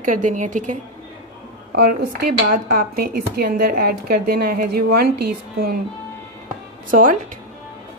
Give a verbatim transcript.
कर देनी है, ठीक है। और उसके बाद आपने इसके अंदर ऐड कर देना है जी वन टीस्पून सॉल्ट